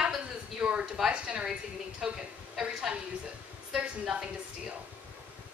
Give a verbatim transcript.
What happens is your device generates a unique token every time you use it. So there's nothing to steal.